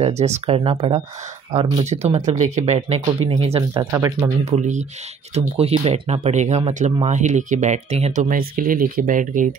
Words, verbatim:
Adjust करना पड़ा। और मुझे तो मतलब लेके बैठने को भी नहीं जमता था, बट मम्मी बोली कि तुमको ही बैठना पड़ेगा, मतलब माँ ही लेके बैठती हैं, तो मैं इसके लिए लेके बैठ गई थी।